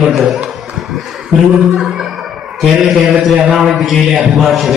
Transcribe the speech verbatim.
ഒരു കേരള കേരളത്തിലെ എറണാകുളം ജില്ലയിലെ അഭിഭാഷകൻ